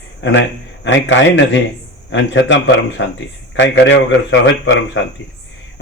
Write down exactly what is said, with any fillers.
અને અહીં કાંઈ નથી અને છતાં પરમ શાંતિ છે. કાંઈ કર્યા વગર સહજ પરમ શાંતિ.